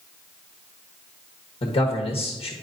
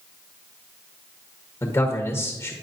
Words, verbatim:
A governess should